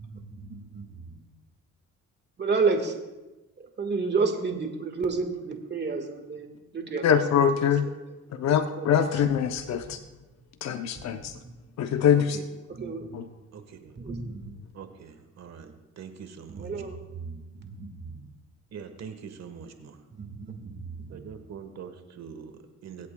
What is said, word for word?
But Alex, you just lead the closing the prayers and then do the Yeah, bro, okay. We have, we have three minutes left. Time is spent. Okay, thank you. Okay. Okay. Okay. All right. Thank you so much. Hello. Yeah, thank you so much, man. I just want us to, in the